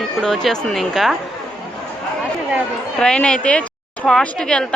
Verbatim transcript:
ఇప్పుడు వచ్చేస్తుంది ఇంకా ట్రైన్ అయితే ఫాస్ట్గా వెళ్తా